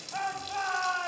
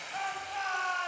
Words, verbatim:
Outside!